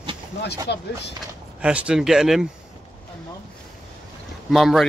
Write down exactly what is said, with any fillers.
Nice club this. Heston getting him. And Mum. Mum ready.